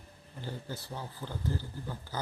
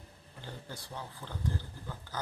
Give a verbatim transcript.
Olha, pessoal, furadeira de bancada.